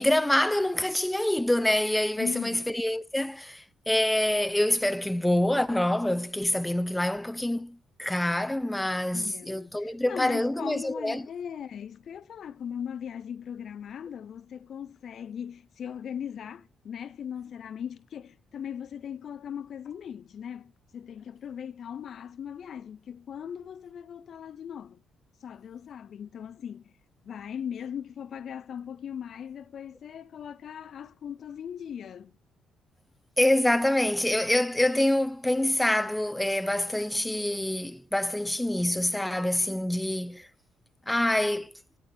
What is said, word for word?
Gramado eu nunca tinha ido, né? E aí vai ser uma Uhum. experiência, é, eu espero que boa, nova. Eu fiquei sabendo que lá é um pouquinho caro, mas É. eu tô me Não, mas preparando mais ou como é, menos. é isso que eu ia falar, como é uma viagem programada, você consegue se organizar, né, financeiramente, porque também você tem que colocar uma coisa em mente, né? Você tem que aproveitar ao máximo a viagem, porque quando você vai voltar lá de novo? Só Deus sabe. Então, assim, vai, mesmo que for para gastar um pouquinho mais, depois você coloca as contas em dia. Exatamente. Eu, eu, eu tenho pensado é, bastante, bastante nisso, sabe? Assim, de. Ai.